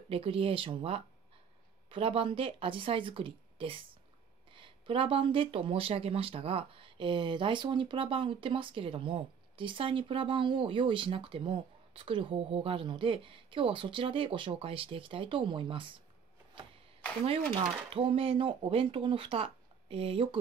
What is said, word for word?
レクリエーションはプラ板でアジサイ作りです。プラ板でと申し上げましたが、えー、ダイソーにプラ板売ってますけれども、実際にプラ板を用意しなくても作る方法があるので、今日はそちらでご紹介していきたいと思います。このような透明のお弁当の蓋、えー、よく